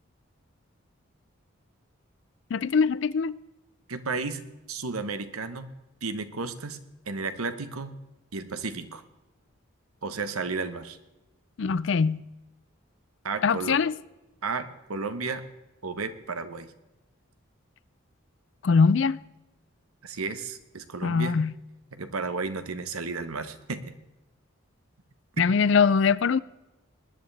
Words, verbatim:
Repíteme, repíteme. ¿Qué país sudamericano tiene costas en el Atlántico y el Pacífico? O sea, salida al mar. Ok. A, Las Colo- opciones. A, Colombia o B, Paraguay. Colombia. Así es, es Ah, Colombia, ya que Paraguay no tiene salida al mar. a mí lo dudé por un